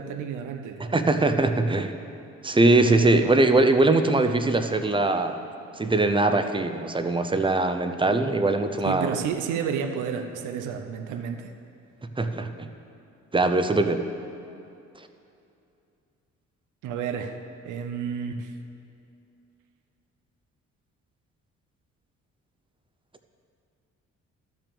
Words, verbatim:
técnicamente. Sí, sí, sí. Bueno, igual, igual es mucho más difícil hacerla sin tener nada para escribir. O sea, como hacerla mental, igual es mucho Sí, pero más. sí, sí deberían poder hacer esa mentalmente. Ya, pero es súper bien. A ver, em,